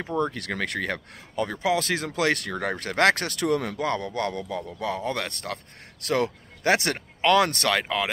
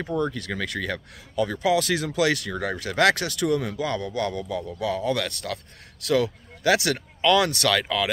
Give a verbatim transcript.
paperwork. He's going to make sure you have all of your policies in place and your drivers have access to them and blah, blah, blah, blah, blah, blah, blah, all that stuff. So that's an on-site audit.